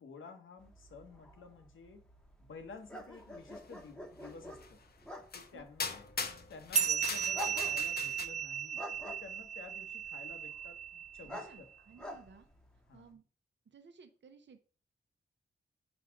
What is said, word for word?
पोळा हा सण म्हटलं म्हणजे बैलांसाठी एक विशिष्ट दिवस असतो. त्यांना त्यांना वर्षभर खायला भेटलं नाही तर त्यांना त्या दिवशी खायला भेटतात चविष्ट. आणि बघा, अ, जसं शेतकरी शेत